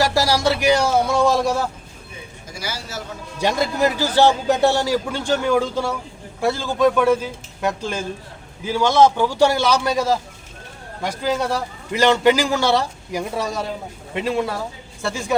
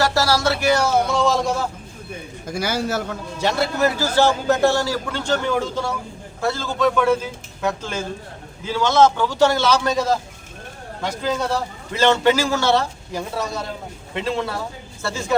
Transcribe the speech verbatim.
చట్టాన్ని అందరికీ అమలు అవ్వాలి కదా. అది న్యాయం తెలపండి. జనరిక్ మెడికల్ షాప్ పెట్టాలని ఎప్పటి నుంచో మేము అడుగుతున్నాం. ప్రజలకు ఉపయోగపడేది పెట్టలేదు. దీనివల్ల ప్రభుత్వానికి లాభమే కదా, నష్టమే కదా. వీళ్ళు ఏమైనా పెండింగ్ ఉన్నారా? వెంకటరావు గారు ఏమైనా పెండింగ్ ఉన్నారా? సతీష్ గారు